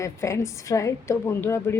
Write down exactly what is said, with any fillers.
French fry. তো বন্ধুরা video